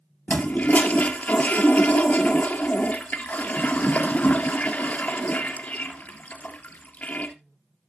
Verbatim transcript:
(no speech)